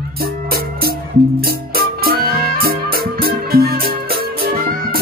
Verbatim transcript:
(no speech)